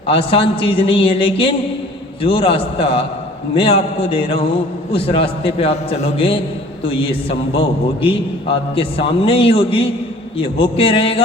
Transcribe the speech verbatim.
आसान चीज़ नहीं है, लेकिन जो रास्ता मैं आपको दे रहा हूँ उस रास्ते पे आप चलोगे तो ये संभव होगी, आपके सामने ही होगी, ये होके रहेगा।